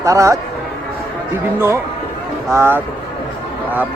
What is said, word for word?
তারা বিভিন্ন